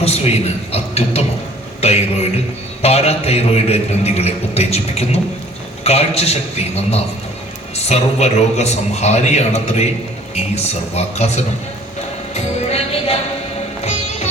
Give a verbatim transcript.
സ്വീന് അത്യുത്തമം. Thyroid, parathyroid ഗ്രന്ഥികളെ ഉത്തേജിപ്പിക്കുന്നു. കാഴ്ചശക്തി നന്നാവുന്നു. സർവരോഗ സംഹാരിയാണത്രേ ഈ സർവാകാസനം.